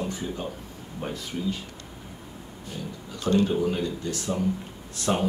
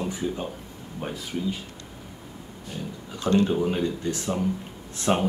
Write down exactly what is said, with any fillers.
filled up by syringe, and according to owner, there's some sound